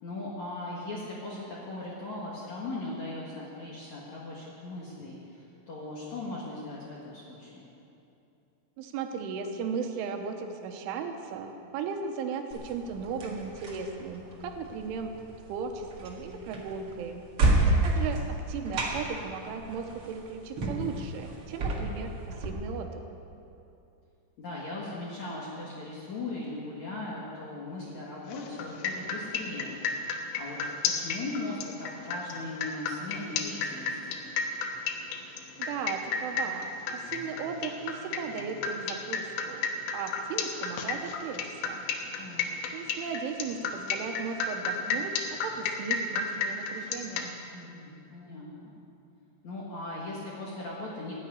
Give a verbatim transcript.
Ну, а если после такого ритуала все равно не удается отвлечься от рабочих мыслей, то что можно сделать в этом случае? Ну смотри, если мысли о работе возвращаются, полезно заняться чем-то новым и интересным, как, например, творчеством или прогулкой. Также активное хобби помогает мозгу переключиться лучше, чем, например, пассивный отдых. Да, я вот замечала, что если рисую или гуляю, то мысли о работе уходят быстрее. А вот почему мозгу так важна именно смена деятельности? Да, ты права. Пассивный отдых не всегда дает перезагрузку, а активность помогает отвлечься. М, И смена деятельности позволяет мозгу отдохнуть, а также снизить внутреннее напряжение. мгм, понятно. Ну, а если после работы не